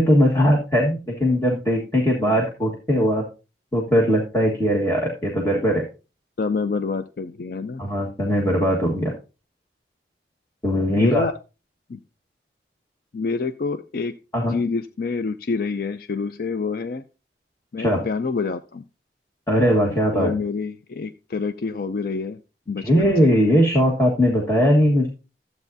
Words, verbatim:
तो मज़ाक है, लेकिन जब देखने के बाद उठते हो आप, तो फिर लगता है कि अरे यार ये तो गड़बड़ है। समय बर्बाद कर दिया है ना। हाँ, समय बर्बाद हो गया। तो यही मेरा बात। मेरे को एक हाँ हाँ। चीज इसमें रुचि रही है शुरू से, वो है मैं अच्छा। पियानो बजाता हूँ। अरे वाह, क्या ये बात। मेरी एक तरह की हॉबी रही है ये बचपन से। ये शौक आपने बताया नहीं मुझे।